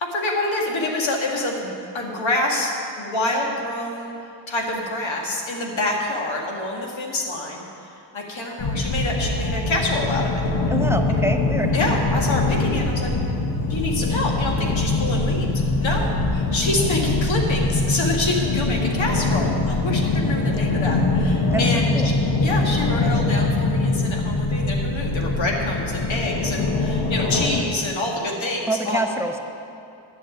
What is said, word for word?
I forget what it is, but it was a it was a a grass, wild-grown type of grass in the backyard along the fence line. I can't remember, she made a she made a casserole out of it. Oh, wow, okay, weird. Yeah, I saw her picking it, I was like, "Do you need some help?" You know, I'm thinking she's pulling weeds. No, she's making clippings so that she can go make a casserole. I wish I could remember the name of that. That's and so cool. she, yeah, she wrote it all down for me and sent it home with me. There, there were breadcrumbs and eggs and, you know, cheese and all the good things. All the casseroles.